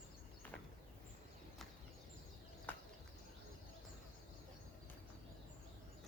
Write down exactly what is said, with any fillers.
(no speech)